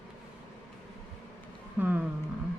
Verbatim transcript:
Hmm.